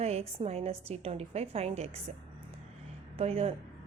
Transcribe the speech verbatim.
x minus three twenty-five, find x. இப்போ இது